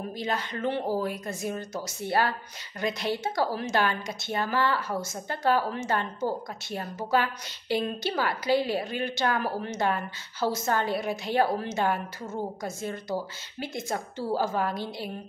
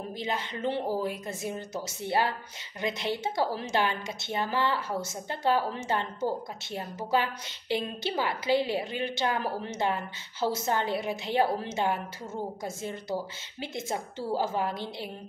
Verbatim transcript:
om ila lung oi ka zir to sia re thei taka om dan ka thiama hausa taka om dan po ka thiam boka engkima tleile ril tama om dan hausa le re theia om dan thuru ka zir to miti chak tu awangin eng